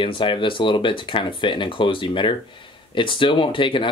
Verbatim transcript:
inside of this a little bit to kind of fit an enclosed emitter. It still won't take an